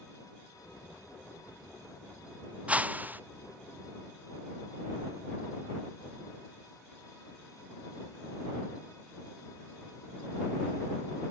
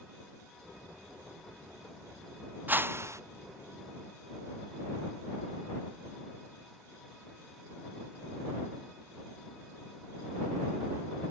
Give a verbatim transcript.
(no speech)